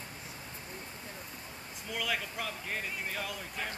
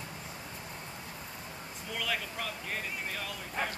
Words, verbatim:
It's more like a propaganda thing. They all are cameras.